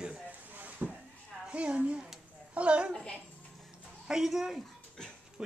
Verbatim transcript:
Hey, Anya. Hello. Okay. How you doing?